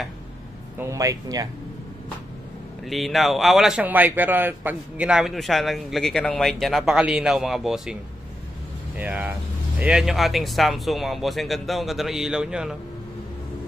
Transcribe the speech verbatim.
nung mic niya. Linaw. Ah, wala siyang mic, pero pag ginamit mo siya, naglagay ka ng mic niya, napakalinaw mga bossing. Ayan. Ayan yung ating Samsung mga bossing. Ganda, ang ganda ng ilaw niya, no?